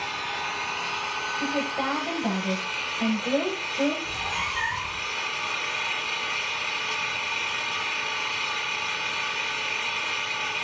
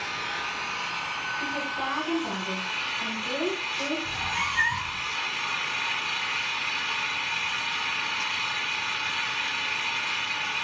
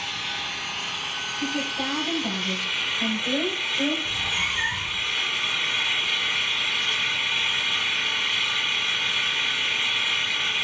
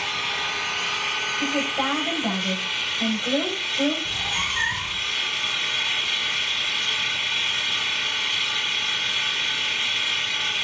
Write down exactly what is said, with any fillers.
It was sad and David, and Bill, Bill...